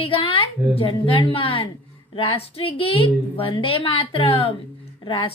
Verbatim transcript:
गान जनगण मन, राष्ट्रीय गीत वंदे मातरम, राष्ट्रीय